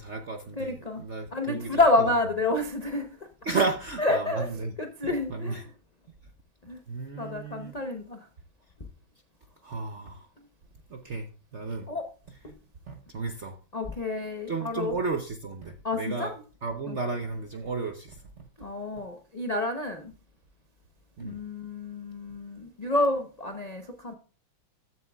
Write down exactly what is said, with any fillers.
잘할 것 같은데. 그러니까. 나 아 근데 둘 다 많아야 돼 내가 봤을 때. 아 맞네. 그치. 맞네. 음... 나도 약간 헷갈린다. 하... 오케이 나는 어? 정했어. 오케이. 좀, 바로... 좀 어려울 수 있어 근데. 아 내가 진짜? 가본 나라긴 한데 좀 어려울 수 있어. 어, 이 나라는 음, 유럽 안에 속한